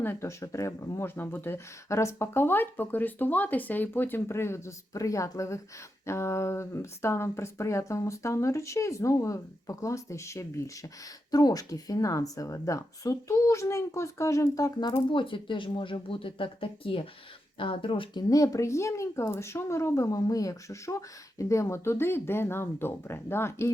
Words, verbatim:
то, що треба, можна буде розпакувати, покористуватися, і потім при сприятливих станом, при сприятливому стану речей знову покласти ще більше. Трошки фінансово, да, сутужненько, скажімо так, на роботі теж може бути так таке, трошки неприємненько, але що ми робимо? Ми, якщо що, йдемо туди, де нам добре. Да? І